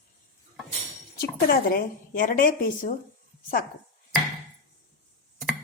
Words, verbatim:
ಚಿಕ್ಕದಾದರೆ ಎರಡೇ ಪೀಸು ಸಾಕು.